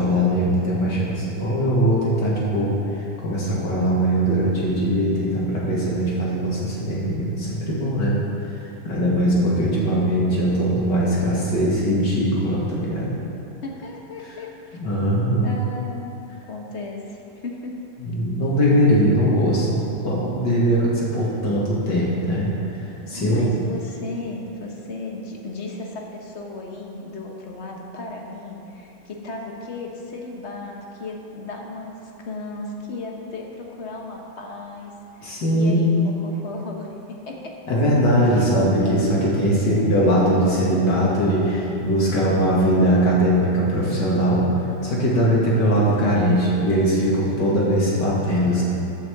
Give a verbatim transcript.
ela ia me ter uma chance, ou eu vou tentar, tipo, conversar com ela amanhã durante o dia e tentar pra ver se a gente faz a nossa C M. É sempre bom, né? Ainda mais porque ultimamente eu tô numa escassez ridícula, tá ligado? Aham. Ah, acontece. Não deveria, não gosto. Não deveria acontecer por tanto tempo, né? Se eu. Mas você, você di- disse essa pessoa aí do outro lado para mim que tava o quê? De celibato, que ia dar um descanso, que ia ter, procurar uma paz. E aí, Sim, como foi? é verdade, sabe? Que só que tem esse meu lado de celibato, de buscar uma vida acadêmica profissional. Só que também tem meu lado carente. E eles ficam toda vez se batendo, sabe?